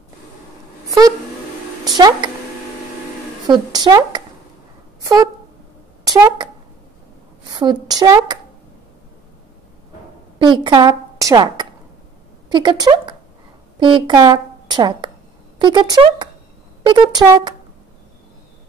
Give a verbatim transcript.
food truck, food truck, food truck, food truck, pickup truck, pickup truck, pickup truck, pickup truck, pickup truck,